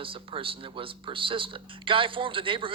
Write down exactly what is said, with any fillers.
a person that was persistent. Guy formed a neighborhood